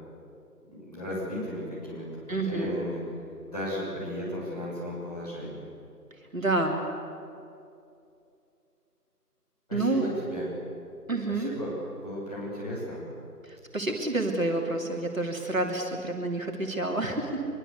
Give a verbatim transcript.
разбитыми какими-то Мгм. потерянными, даже при этом финансовом положении. Да. Спасибо Ну тебе. Мгм. Спасибо, было прям интересно. Спасибо тебе за твои вопросы. Я тоже с радостью прям на них отвечала.